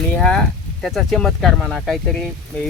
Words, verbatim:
आणि हा त्याचा चमत्कार म्हणा, काहीतरी